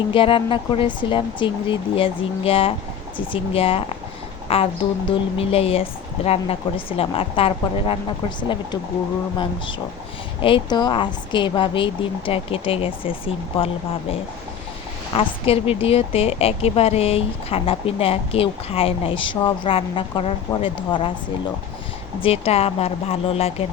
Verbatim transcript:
ঝিঙ্গা রান্না করেছিলাম, চিংড়ি দিয়া ঝিঙ্গা চিচিঙ্গা আর দুন্দুল মিলাইয়া রান্না করেছিলাম। আর তারপরে রান্না করেছিলাম একটু গরুর মাংস। এই তো আজকে এভাবেই দিনটা কেটে গেছে সিম্পলভাবে। আজকের ভিডিওতে একেবারেই খানাপিনা কেউ খায় নাই, সব রান্না করার পরে ধরা ছিল, যেটা আমার ভালো লাগে না।